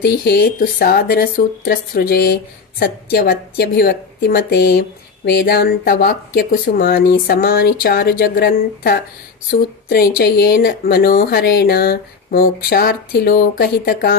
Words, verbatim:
हेतु साधन सूत्र सृजे सत्यवत्यभिव्यक्तिमते वेदांत वाक्य कुसुमानि समानि चारुज ग्रंथ सूत्र निचयेन मनोहरेण मोक्षार्थी लोकहितका